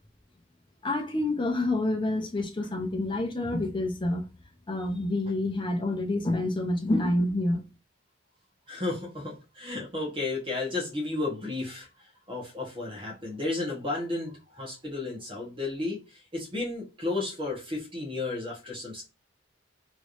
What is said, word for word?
I think uh, we will switch to something lighter because uh, uh, we had already spent so much of time here. Okay, okay. I'll just give you a brief of, of what happened. There's an abandoned hospital in South Delhi. It's been closed for fifteen years after some